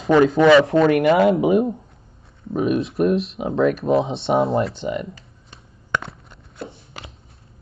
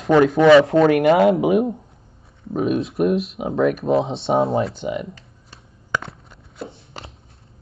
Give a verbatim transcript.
forty-four out of forty-nine, blue. Blues Clues, Unbreakable, Hassan Whiteside.